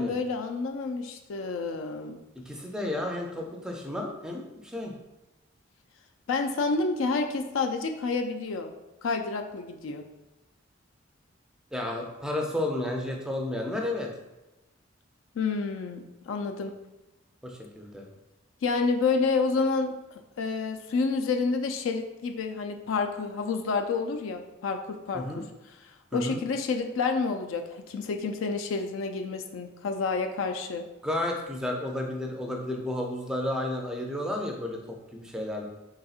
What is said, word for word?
Böyle anlamamıştım. İkisi de ya, hem toplu taşıma hem şey. Ben sandım ki herkes sadece kayabiliyor. Kaydıraklı gidiyor. Ya parası olmayan, jeti olmayanlar evet. Hmm, anladım. O şekilde. Yani böyle o zaman e, suyun üzerinde de şerit gibi, hani parkur havuzlarda olur ya, parkur parkur. Hı hı. Hı O hı. şekilde şeritler mi olacak? Kimse kimsenin şeridine girmesin kazaya karşı. Gayet güzel olabilir, olabilir. Bu havuzları aynen ayırıyorlar ya, böyle top gibi şeyler.